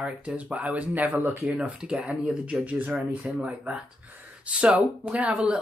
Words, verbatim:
characters, but I was never lucky enough to get any of the judges or anything like that. So we're going to have a little